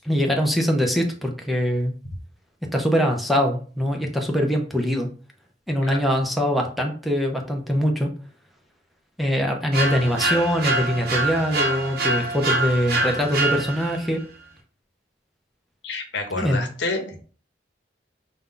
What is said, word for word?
y llegar a un cease and desist porque está súper avanzado, ¿no? Y está súper bien pulido. En un año ha avanzado bastante, bastante mucho. Eh, a, a nivel de animaciones, de líneas de diálogo, de fotos de retratos de personajes. Me Eh, acordaste,